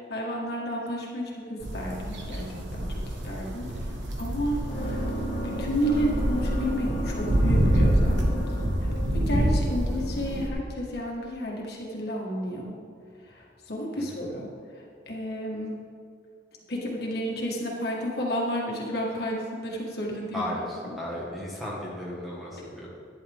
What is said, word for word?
Hayvanlarla anlaşmayı çok isterdim. Gerçekten çok isterdim. Ama bütün dili konuşabilmek çok büyük bir özellik. Ve gerçi İngilizceyi herkes yani bir yerde bir şekilde anlıyor. Zor bir soru. Ee, peki bu dillerin içerisinde Python falan var mı? Çünkü ben Python'da çok zorlanıyorum. Hayır, hayır. İnsan dillerinden bahsediyorum.